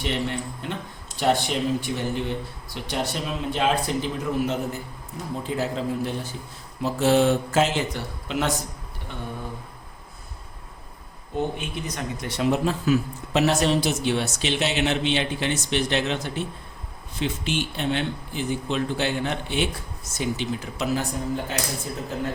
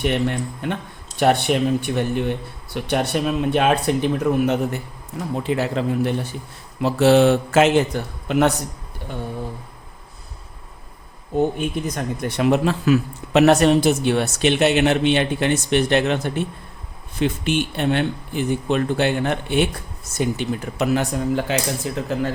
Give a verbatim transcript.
M M है ना, चारशे एम एमची व्हॅल्यू आहे. सो चारशे एम एम म्हणजे आठ सेंटीमीटर होऊन जातं ते है ना, मोठी डायग्राम येऊन जाईल अशी. मग काय घ्यायचं, पन्नास ओ ए किती सांगितलं, शंभर ना, पन्नास एम एमचंच घेऊया. स्केल काय घेणार मी या ठिकाणी space डायग्रामसाठी, fifty M M is equal to काय घेणार, एक सेंटीमीटर. पन्नास एम एमला काय कन्सिडर करणार